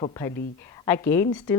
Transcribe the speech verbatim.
properly. Again, still